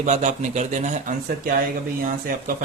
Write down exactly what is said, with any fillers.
बाद आपने कर देना है। आंसर क्या आएगा भाई यहाँ से आपका